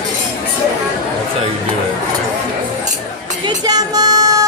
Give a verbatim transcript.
That's how you do it. Good job, Mom!